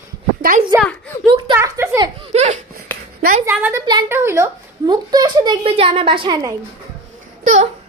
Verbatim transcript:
Guys যা মুক্ত আসতেছে। গাইস আমাদের প্ল্যানটা হইলো মুক্ত এসে দেখবে যে আমার বাসায় নাই, তো